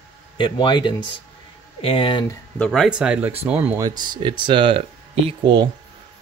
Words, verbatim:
it widens, and the right side looks normal. It's it's uh, equal